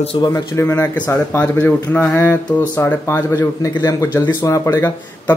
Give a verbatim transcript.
सुबह में एक्चुअली मैंने कि साढ़े पाँच बजे उठना है, तो साढ़े पाँच बजे उठने के लिए हमको जल्दी सोना पड़ेगा। तब